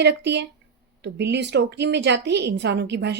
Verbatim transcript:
रखती है। तो बिल्ली स्टोकरी में जाते ही इंसानों की भाषा